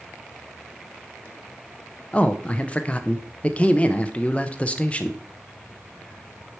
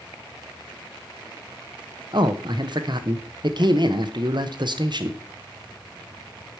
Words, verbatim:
Oh, I had forgotten. It came in after you left the station.